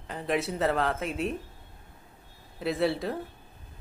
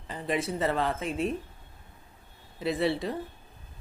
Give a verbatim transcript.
గడిచిన తర్వాత ఇది రిజల్ట్